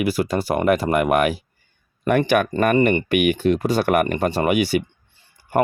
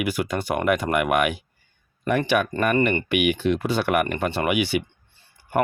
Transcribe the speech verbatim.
ภิกษุทั้งสองได้ทำลายไว้หลังจากนั้นหนึ่งปีคือพุทธศักราชหนึ่งพันสองร้อยยี่สิบ